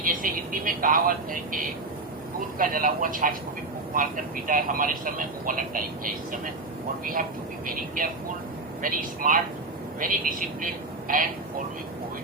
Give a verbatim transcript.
जैसे हिंदी में कहावत है कि दूध का जला हुआ छाछ को भी फूंक मारकर पीता है, हमारे समय वो वाला टाइम है इस समय। और we have to be very careful, very smart, very discipline and following Covid